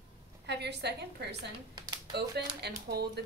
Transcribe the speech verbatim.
Have your second person open and hold the